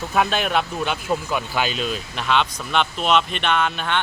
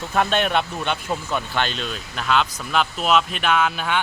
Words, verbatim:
ทุกท่านได้รับดูรับชมก่อนใครเลยนะครับสำหรับตัวเพดานนะฮะ